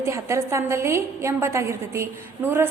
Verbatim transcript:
ಹತ್ತರ ಸ್ಥಾನದಲ್ಲಿ ಎಂಬತ್ತಾಗಿರ್ತೈತಿ. ನೂರ